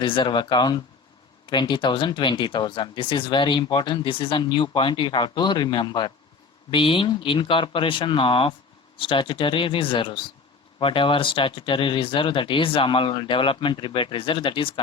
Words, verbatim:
reserve account twenty thousand, twenty thousand. This is very important. This is a new point you have to remember. Being incorporation of statutory reserves. Whatever statutory reserve, that is Amal development rebate reserve, that is